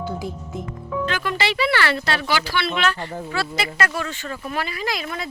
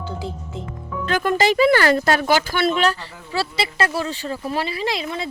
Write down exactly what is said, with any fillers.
তো দেখতে এরকম টাইপের না, তার গঠনগুলা প্রত্যেকটা গরু সেরকম মনে হয় না, এর মানে